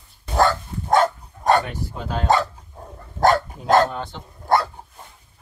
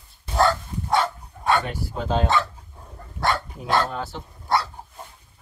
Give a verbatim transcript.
Guys, kuha tayo. Ingay ng aso.